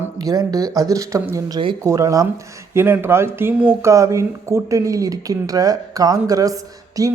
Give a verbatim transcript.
இரண்டு அதிர்ஷ்டம் என்றே கூறலாம். ஏனென்றால் திமுகவின் கூட்டணியில் இருக்கின்ற காங்கிரஸ் தி